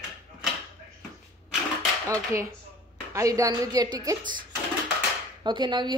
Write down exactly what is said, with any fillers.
Okay. Are you done with your tickets? Okay, now you